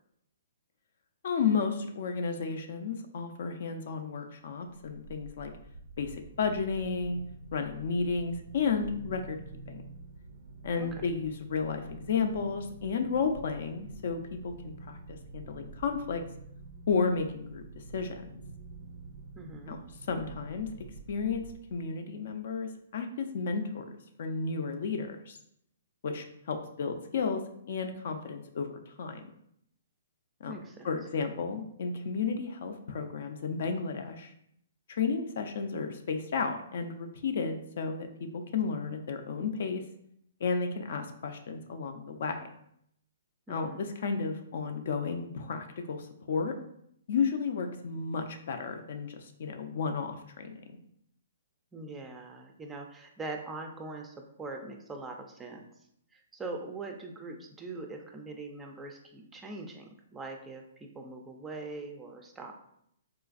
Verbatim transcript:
Oh, most organizations offer hands on workshops and things like basic budgeting, running meetings, and record keeping. And they Okay. use real life examples and role playing so people can practice handling conflicts or making group decisions. Hmm. Now, sometimes experienced community members act as mentors for newer leaders, which helps build skills and confidence over time. Now, Makes for sense. example, in community health programs in Bangladesh, training sessions are spaced out and repeated so that people can learn at their own pace and they can ask questions along the way. Now, Hmm. this kind of ongoing practical support usually works much better than just, you know, one off training. Yeah, you know, that ongoing support makes a lot of sense. So, what do groups do if committee members keep changing? Like if people move away or stop?